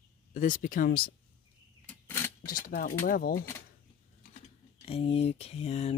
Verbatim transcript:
this becomes just about level, and you can